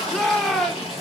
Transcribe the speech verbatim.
(no speech)